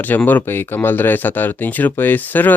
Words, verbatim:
शंभर रुपये, कमाल दर आहे सात हजार तीनशे रुपये. सर्व